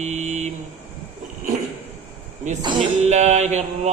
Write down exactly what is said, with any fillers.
بسم الله الرحمن